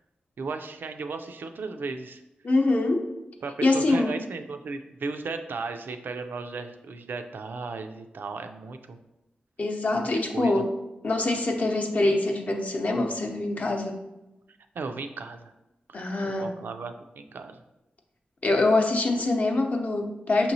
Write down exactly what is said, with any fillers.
Eu acho que ainda vou assistir outras vezes. Pra E pessoa pegar assim, isso mesmo, quando ele vê os detalhes, aí pega os, de- os detalhes e tal. É muito, exato. E muita coisa. tipo, não sei se você teve a experiência de ver no cinema ou você viu em casa. É, eu vi em casa. Foi Ah, Conclave, eu assisti em casa. eu, eu assisti no cinema quando perto